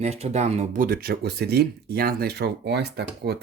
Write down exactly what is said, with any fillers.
Нещодавно, будучи у селі, я знайшов ось таку